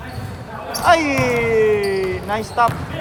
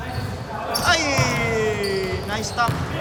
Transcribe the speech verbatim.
Ay! Nice stop.